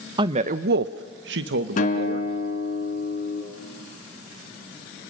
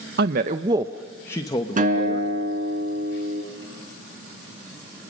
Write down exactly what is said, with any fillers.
I met a wolf, she told the reporter.